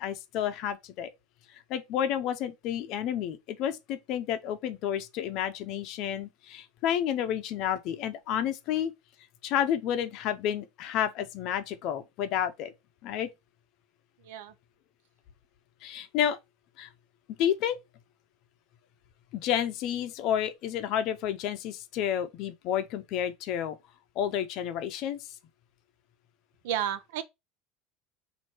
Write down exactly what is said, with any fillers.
I still have today. Like boredom wasn't the enemy, it was the thing that opened doors to imagination, playing, and originality. And honestly, childhood wouldn't have been half as magical without it, right? Yeah. Now, do you think Gen Zs, or is it harder for Gen Zs to be bored compared to older generations? Yeah. I